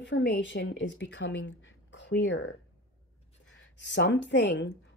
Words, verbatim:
information is becoming clearer. Something